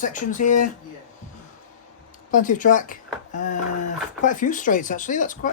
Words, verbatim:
sections here. Plenty of track. Uh, quite a few straights actually. That's quite